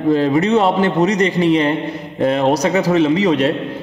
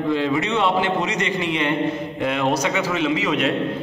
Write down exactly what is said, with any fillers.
Video आपने पूरी देखनी है, हो सकता है थोड़ी लंबी हो जाए।